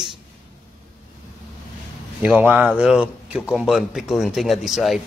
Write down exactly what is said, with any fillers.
你講話，little cucumber and pickle and thing at the side.